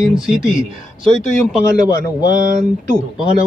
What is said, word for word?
in city. So ito yung pangalawa, no? one, two. Pangalawa